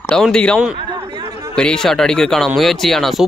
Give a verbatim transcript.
Down the ground. பெரிய shot அடிக்கிறதுக்கான முயற்சி, ஆனால் சூப்பர்